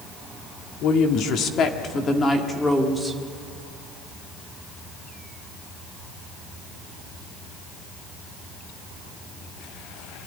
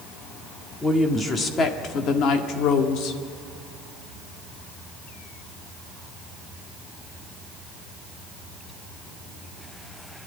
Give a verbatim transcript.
William's respect for the night rose.